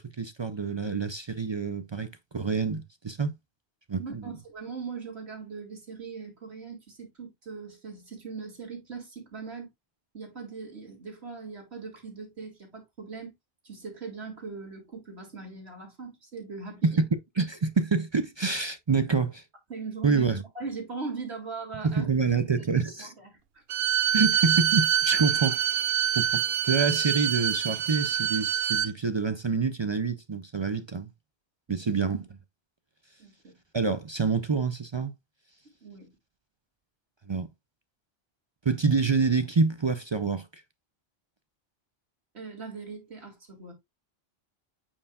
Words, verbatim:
toute l'histoire de la, la série, euh, pareil, coréenne. C'était ça? Je me Non, rappelle. non, c'est vraiment, moi je regarde les séries euh, coréennes, tu sais, toutes, euh, c'est c'est une série classique, banale. Il n'y a pas de, il y a- des fois, il n'y a pas de prise de tête, il n'y a pas de problème. Tu sais très bien que le couple va se marier vers la fin, tu sais, le happy end. D'accord. Après une Oui, journée de ouais. travail, j'ai pas envie d'avoir euh, un Ça fait mal à la tête, ouais. supplémentaire. Je comprends. Je comprends. Là, la série de, sur Arte, c'est des, c'est des épisodes de vingt-cinq minutes, il y en a huit, donc ça va vite, hein. Mais c'est bien. Ok, Alors, c'est à mon tour, hein, c'est ça? oui. Alors, petit déjeuner d'équipe ou after work? Euh, la vérité, after work.